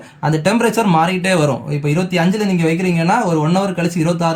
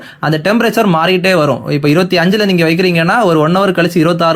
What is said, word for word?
அந்த டெம்பரேச்சர் மாறிக்கிட்டே வரும். இப்போ இருபத்தி அஞ்சில் நீங்கள் வைக்கிறீங்கன்னா ஒரு ஒன் ஹவர் கழிச்சு இருபத்தாறு